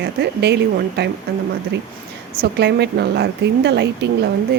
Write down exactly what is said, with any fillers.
கிடையாது, daily one time அந்த மாதிரி. ஸோ கிளைமேட் நல்லாயிருக்கு. இந்த லைட்டிங்கில் வந்து